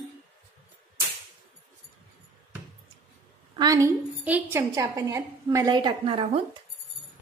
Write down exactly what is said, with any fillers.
आणि एक चमचा आपण यात मलाई टाकणार आहोत।